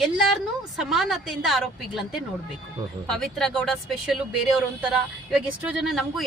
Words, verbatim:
ಎಲ್ಲಾರನ್ನೂ ಸಮಾನತೆಯಿಂದ ಆರೋಪಿಗಳಂತೆ ನೋಡ್ಬೇಕು. ಪವಿತ್ರ ಗೌಡ ಸ್ಪೆಷಲ್, ಬೇರೆಯವರು ಒಂಥರ. ಇವಾಗ ಎಷ್ಟೋ ಜನ ನಮಗೂ